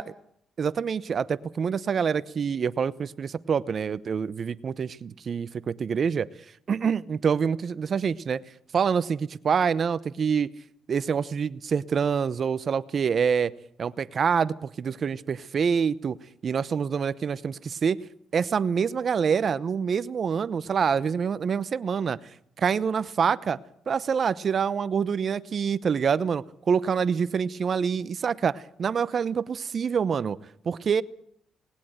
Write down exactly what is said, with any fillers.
Exatamente, até porque muita dessa galera que eu falo por experiência própria, né? Eu, eu vivi com muita gente que, que frequenta a igreja, então eu vi muita dessa gente, né? Falando assim que, tipo, ai, não, tem que. Esse negócio de, de ser trans, ou sei lá o quê, é, é um pecado, porque Deus criou a gente perfeito, e nós somos da maneira que nós temos que ser. Essa mesma galera, no mesmo ano, sei lá, às vezes na mesma, na mesma semana, caindo na faca pra, sei lá, tirar uma gordurinha aqui, tá ligado, mano? Colocar um nariz diferentinho ali, e saca? Na maior cara limpa possível, mano. Porque